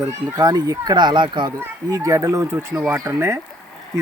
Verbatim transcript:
జరుగుతుంది. కానీ ఇక్కడ అలా కాదు, ఈ గడ్డలోంచి వచ్చిన వాటర్నే